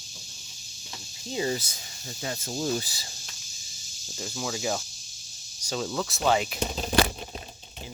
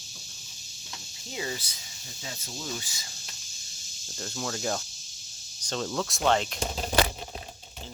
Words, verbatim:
It appears that that's loose, but there's more to go. So it looks like